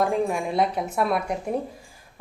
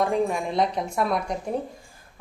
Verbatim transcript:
Morning ನಾನೆಲ್ಲ ಕೆಲಸ ಮಾಡ್ತಾ ಇರ್ತೀನಿ.